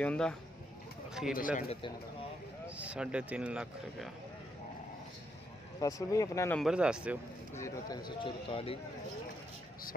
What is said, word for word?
ਹੁੰਦਾ साढ़े तीन लाख रुपया। फसल भी अपना नंबर दस दो जीरो तीन सौ चौताली